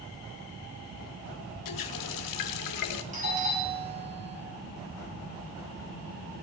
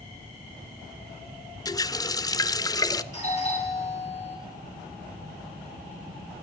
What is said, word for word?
(no speech)